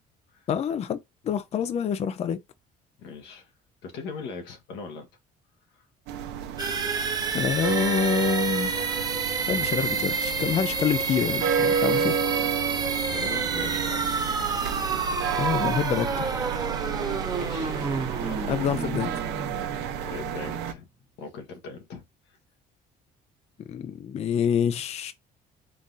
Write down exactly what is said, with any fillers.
اه لحد ما خلاص بقى يا باشا راحت عليك. ماشي. تفتكر مين اللي هيكسب، انا ولا انت؟ آه... ما بحبش أتكلم- ما بحبش اتكلم كتير يعني، فتعال نشوف. خلاص ماشي يا عم. اه بحب ارتب، ابدا اعرف ابدا انت. ابدأ انت. ممكن تبدأ انت. مش